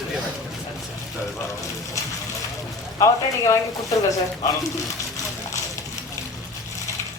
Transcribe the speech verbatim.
அவர்கிட்ட நீங்க வாங்கி கொடுத்துருங்க சார்.